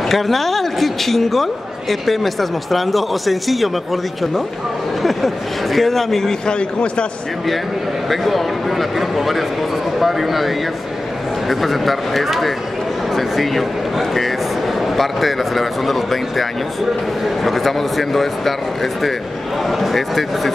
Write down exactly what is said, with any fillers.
Carnal, qué chingón E P me estás mostrando, o sencillo mejor dicho, ¿no? ¿Qué onda, mi Javi? ¿Cómo estás? Bien, bien. Vengo a un latino por varias cosas, compadre, y una de ellas es presentar este sencillo que es parte de la celebración de los veinte años. Lo que estamos haciendo es dar este, este